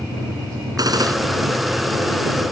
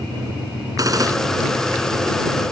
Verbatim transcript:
(no speech)